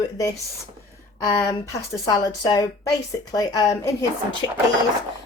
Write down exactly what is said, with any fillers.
this um, pasta salad. So basically um, in here's some chickpeas.